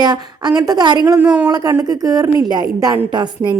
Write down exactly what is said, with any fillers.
അങ്ങനത്തെ കാര്യങ്ങളൊന്നും ഓളെ കണ്ണുക്ക് കയറണില്ല. ഇതാണ് കേട്ടോ അസ്നൻ.